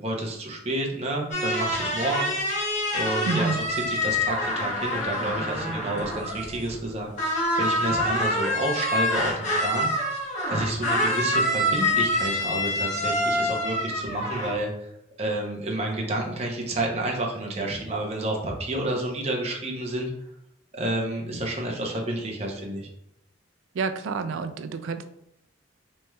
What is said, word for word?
heute ist zu spät, ne, dann machst du's morgen. Und ja, so zieht sich das Tag für Tag hin und da glaube ich, hast du genau was ganz Richtiges gesagt. Wenn ich mir das einmal so aufschreibe auf den Plan, dass ich so eine gewisse Verbindlichkeit habe, tatsächlich es auch wirklich zu machen, weil ähm, in meinen Gedanken kann ich die Zeiten einfach hin und her schieben, aber wenn sie auf Papier oder so niedergeschrieben sind, ähm, ist das schon etwas verbindlicher, finde ich. Ja, klar, ne? Und du könnt,